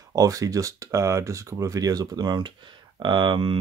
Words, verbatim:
Obviously just uh, just a couple of videos up at the moment. Um,